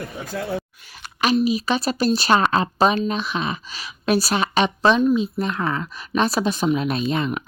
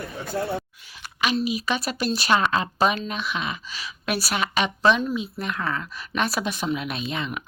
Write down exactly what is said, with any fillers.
อันนี้ก็จะเป็นชาแอปเปิลนะคะเป็นชาแอปเปิลมิกนะคะน่าจะผสมหลายๆอย่าง